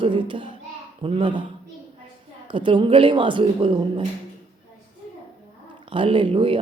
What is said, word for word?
ஆஸ்வதித்த உண்மைதான். கர்த்தர் உங்களையும் ஆஸ்வதிப்பது உண்மை. அல்லேலூயா.